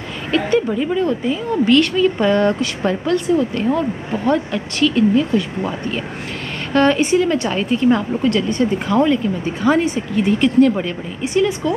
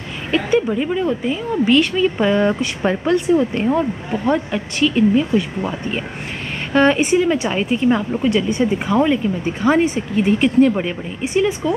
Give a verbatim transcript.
इतने बड़े बड़े होते हैं और बीच में ये प, कुछ पर्पल से होते हैं और बहुत अच्छी इनमें खुशबू आती है। इसीलिए मैं चाहती थी कि मैं आप लोग को जल्दी से दिखाऊं, लेकिन मैं दिखा नहीं सकी। देखिए कितने बड़े बड़े हैं, इसीलिए इसको